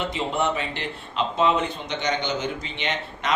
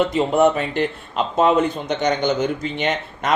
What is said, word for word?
முப்பத்தி ஒன்பதாவது பாயிண்ட்டு, அப்பா வழி சொந்தக்காரங்களை வெறுப்பீங்க.